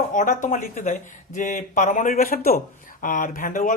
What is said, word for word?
order তোমার লিখতে দেয় যে পারমাণবিক ব্যাসার্ধ আর ভ্যান ডার ওয়াল